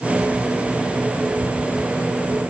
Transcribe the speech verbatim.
(no speech)